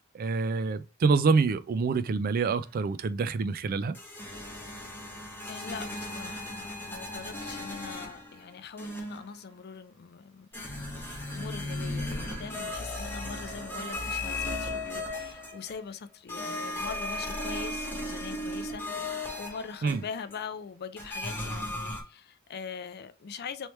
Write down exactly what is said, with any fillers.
آآ تنظّمي أمورِك المالية أكتر وتدّخري من خلالها؟ آآ لأ بصراحة، ما جرّبتش إن أنا يعني أحاول إن أنا أنظّم مرور م أموري المالية، يعني دايمًا باحس إن أنا مرّة زي ما باقول لك ماشية على سَطر و وسايبة سَطر، يعني مرّة ماشية كويس بميزانية كويسة، ومرّة إمم. خارباها بقى وباجيب حاجات يعني آآ مش عايزة